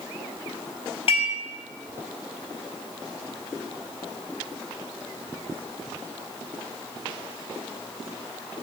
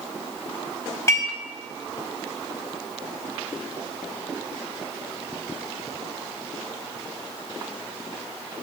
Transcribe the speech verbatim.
(no speech)